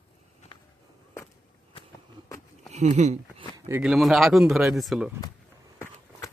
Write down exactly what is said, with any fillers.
এগুলো মনে আগুন ধরাই দিছিল।